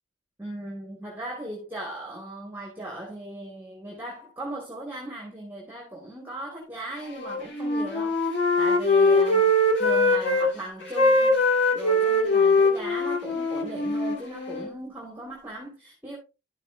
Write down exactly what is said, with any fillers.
Ừm, thật ra thì chợ ngoài chợ thì người ta có một số gian hàng thì người ta cũng có thắt giá nhưng mà cũng không nhiều đâu. Tại vì, à, thường là mặt bằng chung rồi cho nên là cái giá nó cũng ổn định thôi chứ nó cũng không có mắc lắm. Ví